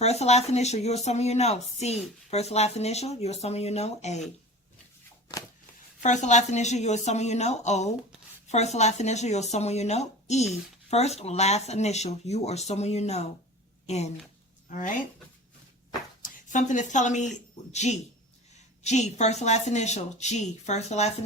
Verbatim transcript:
First or last initial, you or someone you know. C. First or last initial, you or someone you know. A. First or last initial, you or someone you know. O. First or last initial, you or someone you know. E. First or last initial, you or someone you know. N. All right? Something is telling me G. G. First or last initial. G. First or last initial.